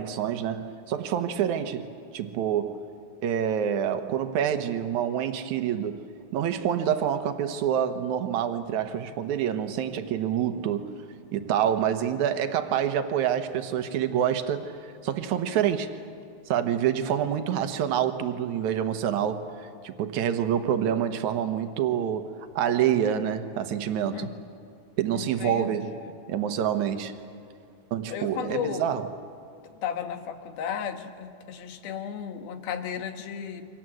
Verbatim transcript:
conexões, né? Só que de forma diferente. Tipo, é, quando perde uma, um ente querido, não responde da forma que uma pessoa normal, entre aspas, responderia. Não sente aquele luto e tal, mas ainda é capaz de apoiar as pessoas que ele gosta, só que de forma diferente, sabe? Vê de forma muito racional tudo, em vez de emocional. Tipo, quer resolver o problema de forma muito alheia, né, a sentimento. Ele não se envolve emocionalmente. Então, tipo, eu, quando é bizarro. Tava na faculdade, a gente tem um, uma cadeira de